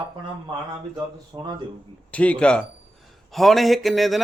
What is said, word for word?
ਆਪਣਾ ਮਾਣਾ ਵੀ ਦੁੱਧ ਸੋਹਣਾ ਦੇਊਗੀ। ਠੀਕ ਆ। ਹੁਣ ਇਹ ਕਿੰਨੇ ਦਿਨ